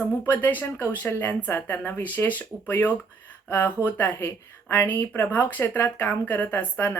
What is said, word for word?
समुपदेशन कौशल्यांचा त्यांना विशेष उपयोग होत आहे आणि प्रभाव क्षेत्रात काम करत असताना